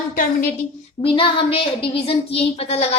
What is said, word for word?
terminating, बिना हमने division किए ही पता लगा